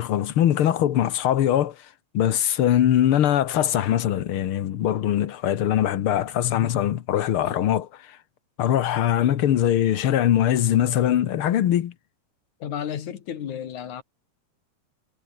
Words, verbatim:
خالص. ممكن اخرج مع اصحابي اه، بس ان انا اتفسح مثلا يعني برضو من الهوايات اللي انا بحبها اتفسح، مثلا اروح الاهرامات، اروح اماكن زي شارع المعز مثلا، الحاجات دي. طب على سيرة ال- الألعاب